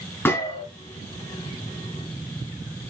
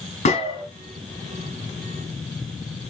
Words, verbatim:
(no speech)